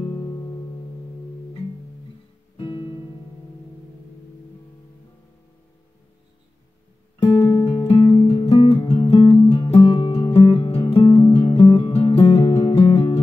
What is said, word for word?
(no speech)